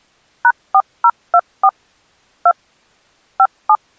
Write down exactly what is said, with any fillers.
(no speech)